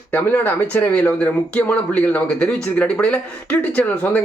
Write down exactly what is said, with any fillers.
தமிழ்நாடு அமைச்சரவையில் வந்து முக்கியமான புள்ளிகள் நமக்கு தெரிவிச்சிருக்கிற அடிப்படையில் டியூட்டி சேனல் சொந்த